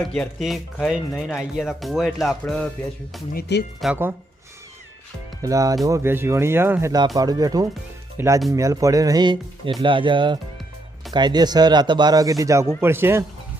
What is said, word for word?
ઘેરથી ખાઈ નહીં આવી ગયા હતા કૂવો એટલે આપણે ભેંસ વીણીથી તાકો એટલે આ જો ભેંસ વીણી છે એટલે આ પાડું બેઠું એટલે આજ મેલ પડ્યો નહીં એટલે આજે કાયદેસર રાતે બાર વાગ્યાથી જાગવું પડશે